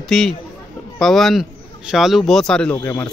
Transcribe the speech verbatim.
पवन, शालू, बहुत सारे लोग हैं हमारे